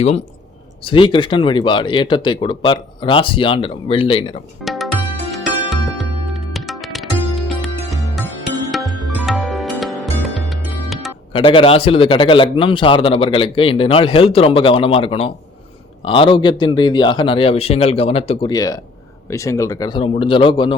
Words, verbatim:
தெய்வம் ஸ்ரீகிருஷ்ணன் வழிபாடு ஏற்றத்தை கொடுப்பார். ராசியா நிறம் வெள்ளை நிறம். கடக ராசியில் இது கடக லக்னம் சார்ந்த நபர்களுக்கு இன்றைய நாள் ஹெல்த் ரொம்ப கவனமாக இருக்கணும். ஆரோக்கியத்தின் ரீதியாக நிறையா விஷயங்கள் கவனத்துக்குரிய விஷயங்கள் இருக்கிறது. ஸோ முடிஞ்ச அளவுக்கு வந்து